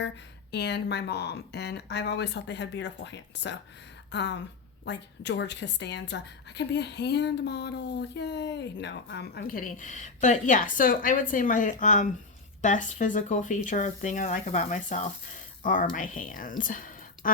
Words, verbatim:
and my mom, and I've always thought they had beautiful hands. So, um, like George Costanza, I can be a hand model, yay! No, um, I'm kidding. But yeah, so I would say my um, best physical feature or thing I like about myself are my hands.